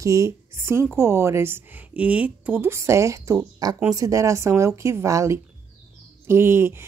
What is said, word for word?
aqui cinco horas e tudo certo, a consideração é o que vale. E